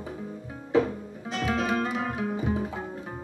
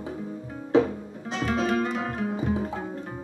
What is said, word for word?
(no speech)